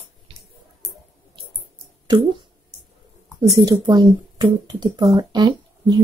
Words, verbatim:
to zero point two to the power n